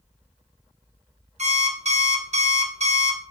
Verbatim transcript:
(no speech)